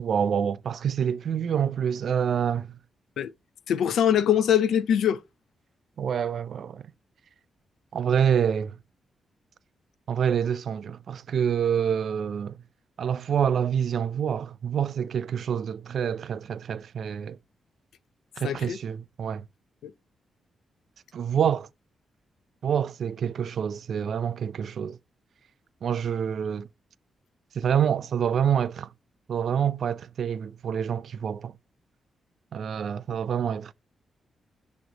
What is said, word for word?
Wow, wow, wow. Parce que c'est les plus vieux en plus. Euh, Ouais. C'est pour ça qu'on a commencé avec les plus durs. Ouais, ouais, ouais, ouais. En vrai, en vrai, les deux sont durs. Parce que euh, à la fois la vision, voir, voir, c'est quelque chose de très, très, très, très, très, très Sacré. précieux. Ouais. Voir, voir, c'est quelque chose. C'est vraiment quelque chose. Moi, je, c'est vraiment, ça doit vraiment être, ça doit vraiment pas être terrible pour les gens qui voient pas. Euh, ça doit vraiment être